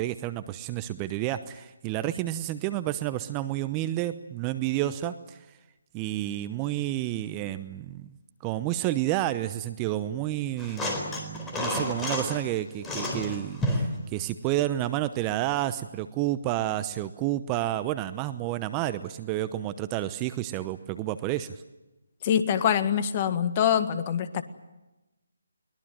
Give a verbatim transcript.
que estar en una posición de superioridad. Y la Regi en ese sentido me parece una persona muy humilde, no envidiosa y muy, eh, como muy solidaria en ese sentido, como muy, no sé, como una persona que, que, que, que, el, que si puede dar una mano te la da, se preocupa, se ocupa. Bueno, además muy buena madre, pues siempre veo cómo trata a los hijos y se preocupa por ellos. Sí, tal cual, a mí me ha ayudado un montón cuando compré esta